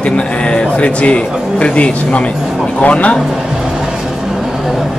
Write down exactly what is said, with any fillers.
την ε, θρι τζι, θρι ντι συγγνώμη, εικόνα.